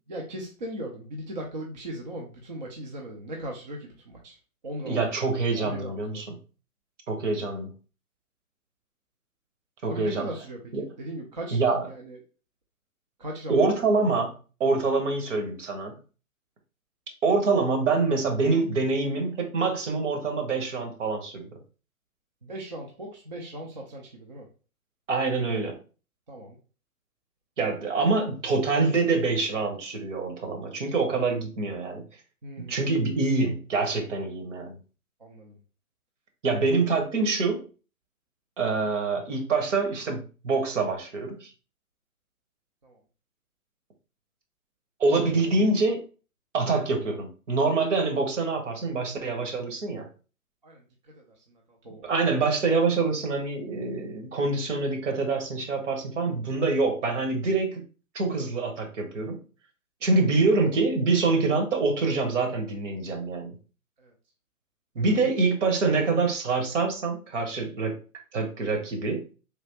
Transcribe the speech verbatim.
Ya kesitlerini gördüm. bir iki dakikalık bir şey izledim ama bütün maçı izlemedim. Ne karşılıyor ki bütün maç? on round Ya çok mu? on bir heyecanlıyım biliyor round mu? musun? Çok heyecanlıyım. Çok Abi ne kadar heyecanlı. sürüyor Ya, peki? Dediğim gibi kaç ya yani kaç round? ortalama, ortalamayı söyleyeyim sana. Ortalama ben mesela benim deneyimim hep maksimum ortalama beş round falan sürdü. beş round boks, beş round satranç gibi değil mi? Aynen öyle. Tamam. Yani ama totalde de beş round sürüyor ortalama. Çünkü o kadar gitmiyor yani. Hmm, Çünkü iyiyim. Gerçekten iyiyim yani. anladım. Ya benim taktiğim şu. eee, ilk başta işte boksla başlıyoruz. Tamam. Olabildiğince atak yapıyorum. Normalde hani boksta ne yaparsın? Başta yavaş alırsın ya. Aynen dikkat edersin nakavt olmadan. Aynen başta yavaş alırsın hani e, kondisyona dikkat edersin şey yaparsın falan. Bunda yok. Ben hani direkt çok hızlı atak yapıyorum. Çünkü biliyorum ki bir sonraki roundda oturacağım zaten dinleneceğim yani. Evet. Bir de ilk başta ne kadar sarsarsam karşı rak- tak- rakibi